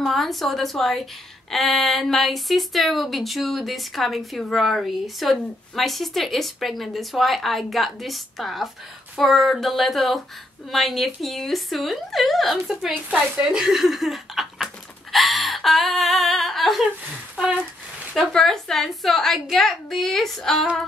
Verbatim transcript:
month, so that's why. And my sister will be due this coming February, so my sister is pregnant. That's why I got this stuff for the little my nephew soon. I'm super excited. uh, uh, uh, the person. So I got this um